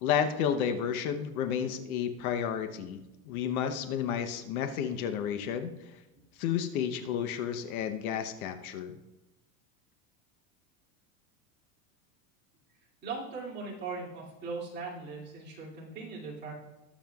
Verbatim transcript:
Landfill diversion remains a priority. We must minimize methane generation through stage closures and gas capture. Long term monitoring of closed land lives ensure continued effect.